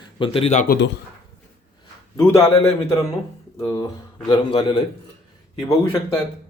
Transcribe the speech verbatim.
पण तरी दाखवतो. दूध आलेलं आहे मित्रांनो, गरम झालेलं आहे. ही बघू शकतायत